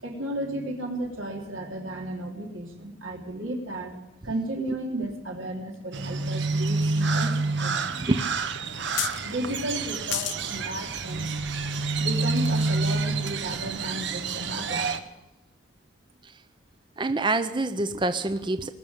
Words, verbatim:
Technology becomes a choice rather than an obligation. I believe that continuing this awareness will help us live less stressfully. Digital detox embarrassment becomes a philosophy rather than just a habit. And as this discussion keeps